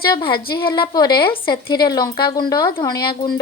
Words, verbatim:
भाजी ହେଲା ପରେ ସେଥିରେ ଲଙ୍କା ଗୁଣ୍ଡ, ଧନିଆ ଗୁଣ୍ଡ